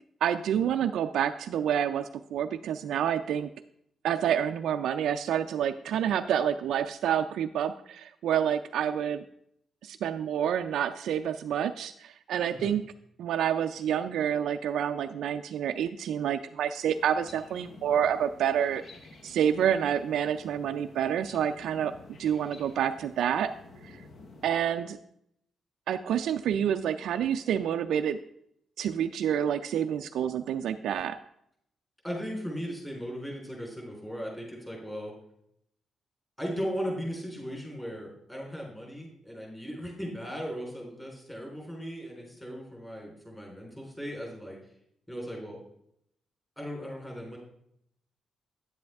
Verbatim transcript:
I do wanna go back to the way I was before because now I think as I earned more money, I started to, like, kinda have that, like, lifestyle creep up where, like, I would spend more and not save as much, and I Mhm. think when I was younger, like, around, like, nineteen or eighteen, like, my sa I was definitely more of a better saver and I managed my money better, so I kinda do wanna go back to that. And a question for you is, like, how do you stay motivated to reach your, like, savings goals and things like that? I think for me to stay motivated, it's like I said before, I think it's like, well, I don't wanna be in a situation where I don't have money and I need it really bad or else that that's terrible for me and it's terrible for my for my mental state as in, like, you know, it's like, well, I don't I don't have that money